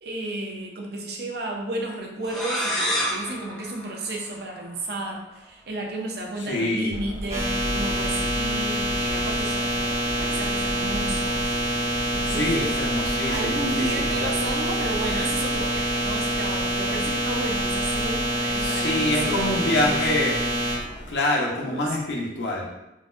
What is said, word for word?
eh, como que se lleva buenos recuerdos y que dicen como que es un proceso para pensar, en la que uno se da cuenta de los Sí, límites, de cómo puede seguir, y aparte son paisajes hermosos. sí, es Entonces, es hermosísimo, muy sí, sí. directo el asombro, pero bueno, ese es otro viaje, ¿no? Así que bueno, me parece que está bueno esa serie para, para Sí, es como un capitalizar. viaje, claro, como más espiritual.